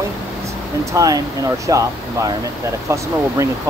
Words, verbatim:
and time in our shop environment that a customer will bring a car